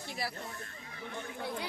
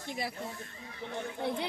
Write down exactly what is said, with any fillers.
দেখো এই যে